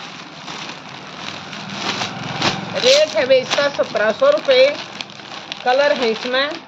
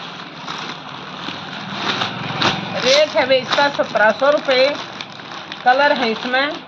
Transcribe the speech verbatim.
Rate है इसका सत्रह सौ रुपये। कलर है इसमें